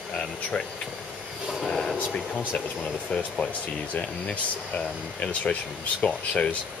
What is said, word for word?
Um, Trek uh, Speed Concept was one of the first bikes to use it, and this um, illustration from Scott shows